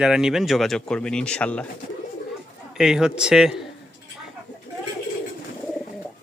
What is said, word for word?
যারা নেবেন যোগাযোগ করবেন ইনশাল্লাহ। এই হচ্ছে